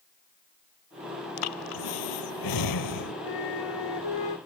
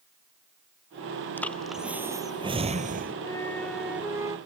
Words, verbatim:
(no speech)